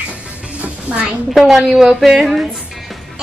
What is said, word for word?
Mine. The one you opened?